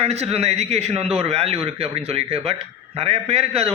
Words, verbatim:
நினச்சிட்டு இருந்த எஜுகேஷன் வந்து ஒரு வேல்யூ இருக்குது அப்படின்னு சொல்லிட்டு. பட் நிறைய பேருக்கு அது